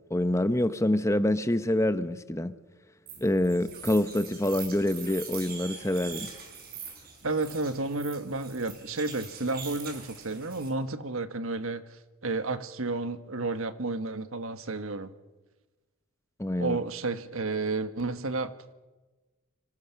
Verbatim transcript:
oyunlar mı? Yoksa mesela ben şeyi severdim eskiden. Ee, Call of Duty falan görevli oyunları severdim. Evet evet onları ben ya şeyde silahlı oyunları da çok sevmiyorum ama mantık olarak hani öyle e, aksiyon, rol yapma oyunlarını falan seviyorum. Aynen. O şey e, mesela